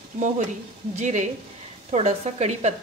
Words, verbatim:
मोहरी, जिरे, थोडासा कढीपत्ता